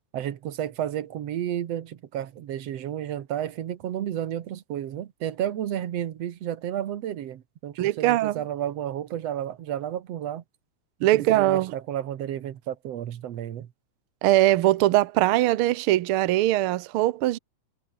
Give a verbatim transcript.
A gente consegue fazer comida, tipo, café de jejum e jantar, e fim de economizando em outras coisas, né? Tem até alguns Airbnbs que já tem lavanderia. Então, tipo, se você Legal, precisar lavar alguma roupa, já lava, já lava por lá. Não precisa mais legal. estar com lavanderia vinte e quatro horas também, né? É, voltou da praia, né? Cheio de areia, as roupas.